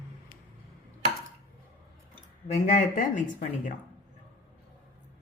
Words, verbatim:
வெங்காயத்தை மிக்ஸ் பண்ணிக்கிறோம்.